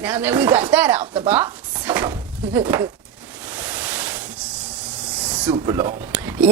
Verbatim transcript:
Now that we got that out the box. Super long.